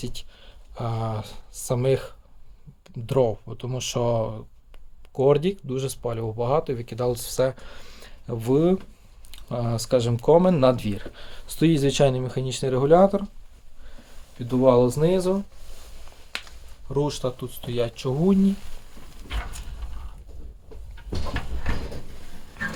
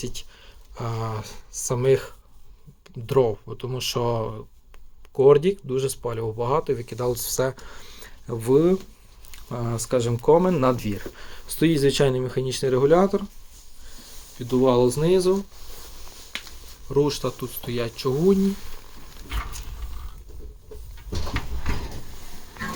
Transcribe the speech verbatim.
а, самих дров, тому що Кордік дуже спалював багато і викидалося все в, а, скажімо, комен на двір. Стоїть звичайний механічний регулятор, піддувало знизу, рушта тут стоять чугунні.